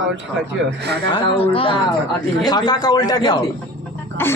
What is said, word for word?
उल्टा का उल्टा क्या